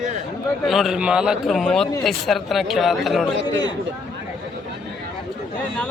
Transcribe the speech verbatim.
ನೋಡ್ರಿ ಮಾಲಕರು ಮೂವತ್ತೈದು ಸಾವಿರ ತನಕ ಕೇಳತ್ತಾರ ನೋಡ್ರಿ.